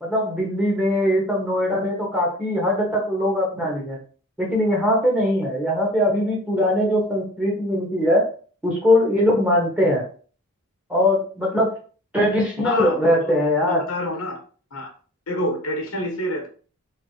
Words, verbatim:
मतलब दिल्ली में ये सब नोएडा में तो काफी हद तक लोग अपना लिए हैं, लेकिन यहाँ पे नहीं है। यहाँ पे अभी भी पुराने जो संस्कृति मिलती है उसको ये लोग मानते हैं और मतलब ट्रेडिशनल रहते हैं यार। बता रहा हूँ ना, हाँ देखो ट्रेडिशनल इसलिए रहते